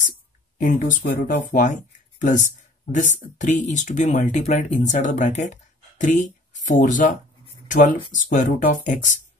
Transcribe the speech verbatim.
into square root of y plus this three is to be multiplied inside the bracket. three fours are twelve square root of x